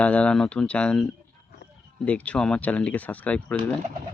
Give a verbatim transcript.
যারা যারা নতুন চ্যানেল দেখছো আমার চ্যানেলটিকে সাবস্ক্রাইব করে দেবেন।